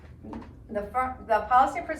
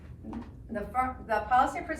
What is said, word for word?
The, the policy procedure